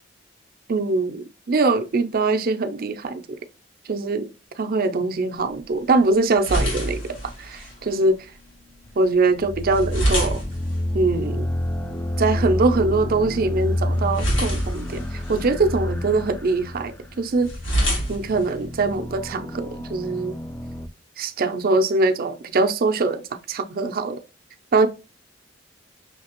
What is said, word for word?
嗯，你有遇到一些很厉害的人，就是他会的东西好多，但不是像上一个那个吧，就是我觉得就比较能够，嗯，在很多很多东西里面找到共同点。我觉得这种人真的很厉害，就是你可能在某个场合，就是假如说是那种比较 social 的场场合好了。然后